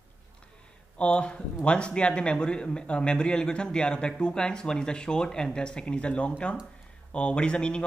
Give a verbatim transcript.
Uh, once they are the memory uh, memory algorithm, they are of the two kinds. One is the short and the second is the long term. Uh, what is the meaning of